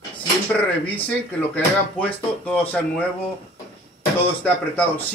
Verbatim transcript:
Siempre revisen que lo que hayan puesto todo sea nuevo, todo esté apretado.